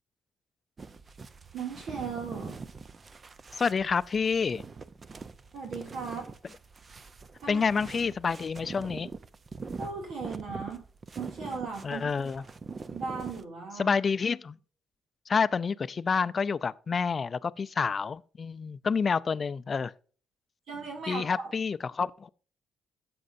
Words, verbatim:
น้องเชลสวัสดีครับพี่สวัสดีครับเป็นไงบ้างพี่สบายดีไหมช่วงนี้ก็โอเคนะน้องเชลหลับเออบ้านหรือว่าสบายดีพี่ใช่ตอนนี้อยู่กับที่บ้านก็อยู่กับแม่แล้วก็พี่สาวอืมก็มีแมวตัวหนึ่งเออเชลเลี้ยงแมดีวเหรอแฮปปี้อยู่กับครอบครัว